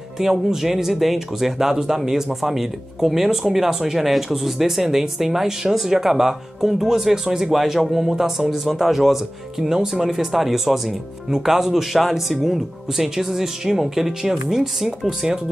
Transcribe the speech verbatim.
têm alguns genes idênticos, herdados da mesma família. Com menos combinações genéticas, os descendentes têm mais chances de acabar com duas versões iguais de alguma mutação desvantajosa, que não se manifestaria sozinha. No caso do Charles segundo, os cientistas estimam que ele tinha vinte e cinco por cento